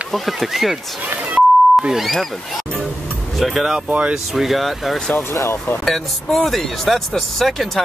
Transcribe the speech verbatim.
Look at the kids. Be in heaven. Check it out, boys. We got ourselves an alpha. And smoothies. That's the second time